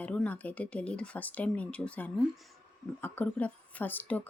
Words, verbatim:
నాకైతే తెలియదు, first time నేను చూశాను. అక్కడ కూడా ఫస్ట్ ఒక